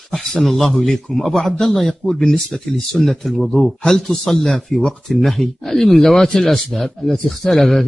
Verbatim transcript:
أحسن الله إليكم. أبو عبد الله يقول بالنسبة لسنة الوضوء هل تصلى في وقت النهي؟ هذه من ذوات الأسباب التي اختلف